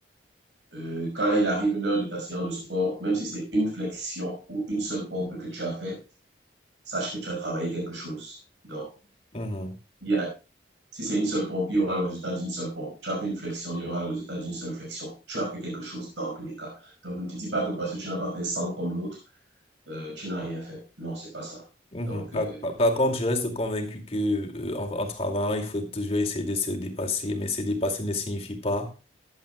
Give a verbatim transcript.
Euh, quand il arrive l'heure de ta séance de sport, même si c'est une flexion ou une seule pompe que tu as fait, sache que tu as travaillé quelque chose. Donc, Mhm. il y a, si c'est une seule pompe, il y aura le résultat d'une seule pompe. Tu as fait une flexion, il y aura le résultat d'une seule flexion. Tu as fait quelque chose dans tous les cas. Donc, ne te dis pas que parce que tu n'as pas fait cent comme l'autre, euh, tu n'as rien fait. Non, c'est pas ça. Mhm. Donc, Par, euh, par- par contre, je reste convaincu que, euh, en, en travaillant, il faut toujours essayer de se dépasser, mais se dépasser ne signifie pas